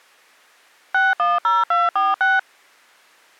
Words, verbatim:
(no speech)